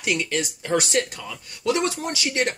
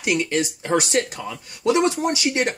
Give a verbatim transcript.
is her sitcom. Well, there was one she did